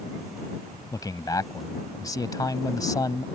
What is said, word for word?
Looking backward, you see a time when the sun